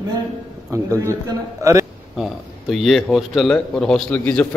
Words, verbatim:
Uncle जी। अरे हाँ, तो ये हॉस्टल है और हॉस्टल की जो